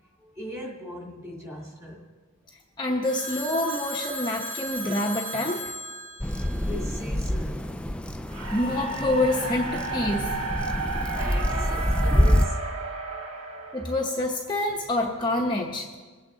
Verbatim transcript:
Airborne disaster. And the slow motion napkin grab attempt. Precision. Knockover centerpiece. Suspense. It was suspense or carnage.